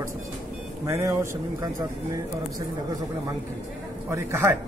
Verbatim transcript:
मैंने और शमीम खान साहब ने और अभिषेक नगर से अपने मांग की और ये कहा है